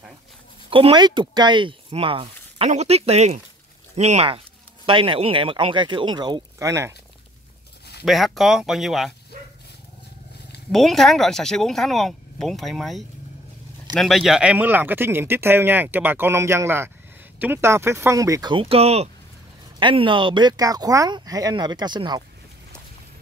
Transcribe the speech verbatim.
Có mấy chục cây mà anh không có tiếc tiền. Nhưng mà tay này uống nghệ mật ong, cây kia uống rượu. Coi nè, pH có bao nhiêu ạ? À? bốn tháng rồi, anh xài bốn tháng đúng không? bốn phẩy mấy. Nên bây giờ em mới làm cái thí nghiệm tiếp theo nha, cho bà con nông dân là chúng ta phải phân biệt hữu cơ en pê ca khoáng hay en pê ca sinh học.